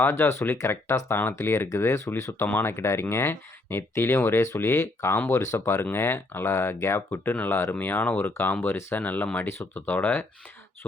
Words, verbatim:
ராஜா சுழி கரெக்டாக ஸ்தானத்திலே இருக்குது. சுழி சுத்தமான கிடாரிங்க. நெத்திலையும் ஒரே சுழி. காம்பு வரிசை பாருங்கள், நல்லா கேப் விட்டு நல்லா அருமையான ஒரு காம்பு வரிசை, நல்ல மடி சுத்தத்தோட